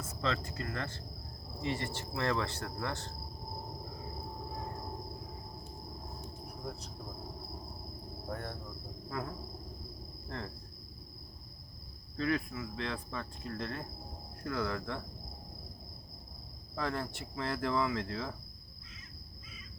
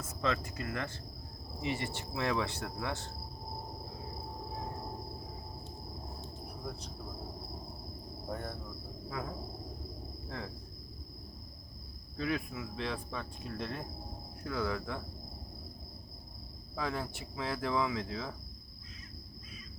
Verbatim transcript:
partiküller iyice çıkmaya başladılar. Şurada çıktı bak. Ayağın orada. Hı hı. Evet. Görüyorsunuz beyaz partikülleri şuralarda halen çıkmaya devam ediyor.